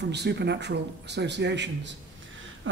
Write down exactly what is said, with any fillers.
from supernatural associations.